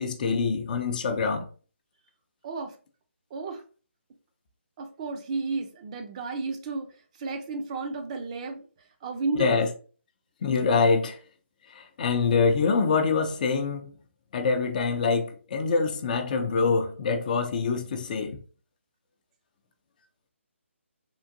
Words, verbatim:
is daily on Instagram. Oh, of, oh, of course he is. That guy used to flex in front of the lab uh, windows. Yes, you're right. And uh, you know what he was saying at every time, like, angels matter, bro. That was he used to say.